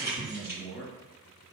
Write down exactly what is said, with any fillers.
sitting on the board.